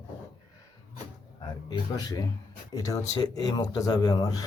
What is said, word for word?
আর এই পাশে এটা হচ্ছে এই মুখটা যাবে আমার